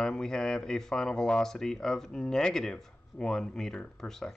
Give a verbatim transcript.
we have a final velocity of negative one meter per second.